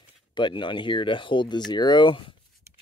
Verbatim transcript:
button on here to hold the zero.